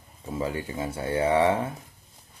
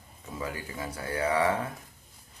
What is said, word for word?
Kembali dengan saya